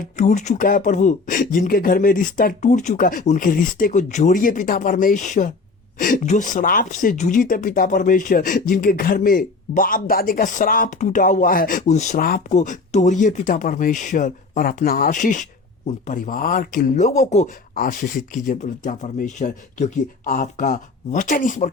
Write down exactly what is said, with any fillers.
टूट चुका है प्रभु, जिनके घर में रिश्ता टूट चुका है उनके रिश्ते को जोड़िए पिता परमेश्वर। जो श्राप से जूझी थे पिता परमेश्वर, जिनके घर में बाप दादे का श्राप टूटा हुआ है, उन श्राप को तोड़िए पिता परमेश्वर और अपना आशीष उन परिवार के लोगों को आशीषित कीजिए पिता परमेश्वर, क्योंकि आपका वचन इस पर